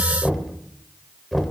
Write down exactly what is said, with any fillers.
(no speech)